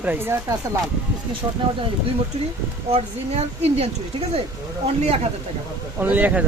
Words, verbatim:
price এটা একটা আছে লাল স্ক্রিনশট নেওয়ার জন্য দুই মোট চুড়ি অরিজিনাল ইন্ডিয়ান চুড়ি ঠিক আছে অনলি এক হাজার টাকা অনলি এক হাজার